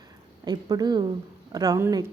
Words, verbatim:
ఇప్పుడు round neck